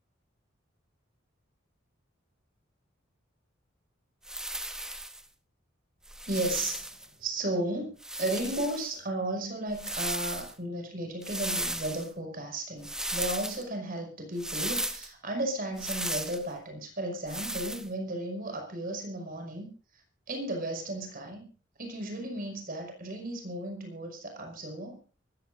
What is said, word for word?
Yes. So rainbows are also like uh, related to the weather forecasting. They also can help the people understand some weather patterns. For example, when the rainbow appears in the morning in the western sky, it usually means that rain is moving towards the observer.